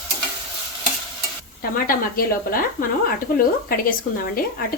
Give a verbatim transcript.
టమాటా మగ్గే లోపల మనం అటుకులు కడిగేసుకుందామండి. అటుకులు